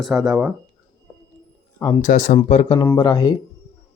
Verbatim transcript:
साधावा. आमचा संपर्क नंबर आहे